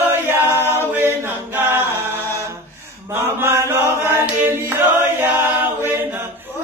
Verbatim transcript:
Yahweh nanga, Mama Laura Lelio Yahweh nanga.